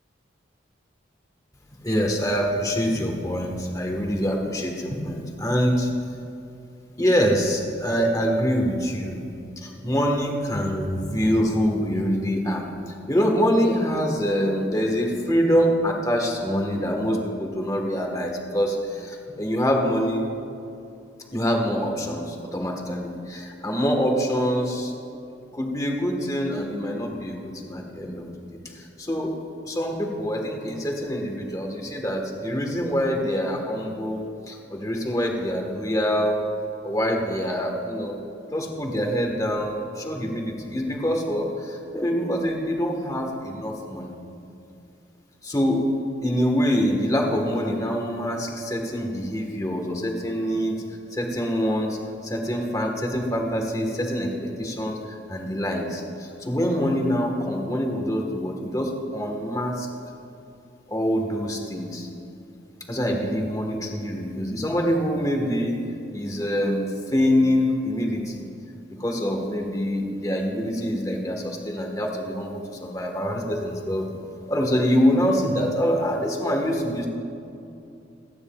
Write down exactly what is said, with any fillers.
Yes, I appreciate your point. I really do appreciate your point. And yes, I agree with you. Money can reveal who we really are. You know, money has um, there's a freedom attached to money that most people do not realize, because when you have money, you have more options automatically, and more options could be a good thing and it might not be a good thing at the end of the day. So some people, I think in certain individuals, you see that the reason why they are humble, or the reason why they are loyal, or why they are, you know, just put their head down, show humility, is because, well, maybe because they, they don't have enough money. So, in a way, the lack of money now masks certain behaviors or certain needs, certain wants, certain fan, certain fantasies, certain expectations, and the likes. So, when money now comes, money will just do what? It will just unmask all those things. That's why I believe money truly reveals. It's somebody who maybe is um, feigning humility because of maybe their humility is like their sustainer. They have to be humble to survive. And this person is wealthy. All of a sudden, you will now see that, oh, ah, this man used to be